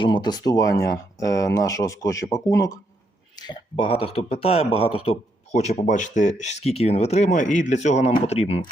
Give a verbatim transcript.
Тестування нашого скотчу-пакунок. Багато хто питає, багато хто хоче побачити, скільки він витримує, і для цього нам потрібен